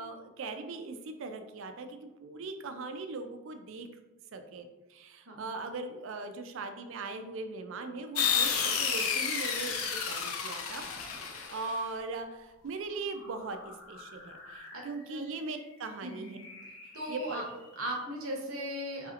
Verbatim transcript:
Carry भी इसी तरह किया था क्योंकि पूरी कहानी लोगों को देख सकें। अ, हाँ। अगर अ, जो शादी में आए हुए मेहमान हैं वो देख सकें वैसे ही मैंने उसको प्लान किया था और मेरे लिए बहुत स्पेशल है क्योंकि अच्छा। ये मेरी कहानी है। तो ये आ, बहुत आपने जैसे